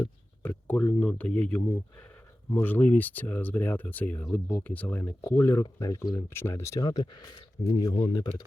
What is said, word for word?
прикольно дає йому можливість зберігати оцей глибокий зелений колір. Навіть коли він починає достигати, він його не перетворює.